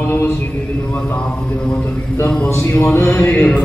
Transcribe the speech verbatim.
بصيرنا